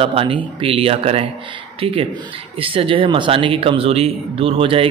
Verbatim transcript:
पानी पी लिया करें, ठीक है। इससे जो है मसाने की कमज़ोरी दूर हो जाएगी।